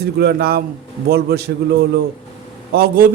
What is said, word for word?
মেডিসিনগুলোর নাম বলবো সেগুলো হলো অগভীর